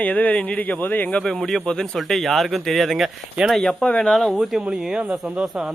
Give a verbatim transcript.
எதுவரை நீடிக்க போது எங்கே போய் முடிய போகுதுன்னு சொல்லிட்டு யாருக்கும் தெரியாதுங்க. ஏன்னா எப்போ வேணாலும் ஊற்றி முடியும் அந்த சந்தோஷம்.